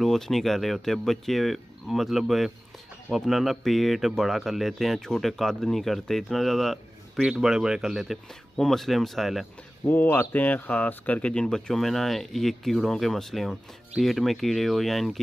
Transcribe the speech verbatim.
Growth नहीं कर रहे होते। बच्चे मतलब वो अपना ना पेट बड़ा कर लेते हैं, छोटे कद नहीं करते, इतना ज़्यादा पेट बड़े बड़े कर लेते, वो मसले मसाइल है। वो आते हैं ख़ास करके जिन बच्चों में ना ये कीड़ों के मसले हों, पेट में कीड़े हो या इनकी